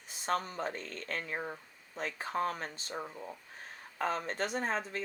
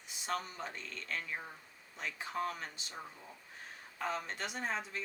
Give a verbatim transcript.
somebody in your, like, common circle. Um, it doesn't have to be